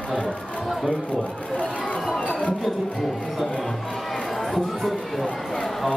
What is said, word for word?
넓고 공기 좋고 세상에 고집스럽고